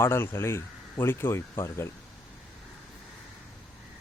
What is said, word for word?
பாடல்களை ஒலிக்க வைப்பார்கள்.